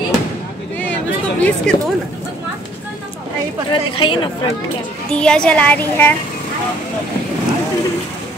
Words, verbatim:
उसको बीस के दो ना, दिखाइए ना फ्रंट क्या दिया जला रही है।